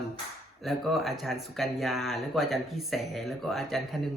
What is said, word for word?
แล้วก็อาจารย์สุกัญญาแล้วก็อาจารย์พี่แสแล้วก็อาจารย์คนึง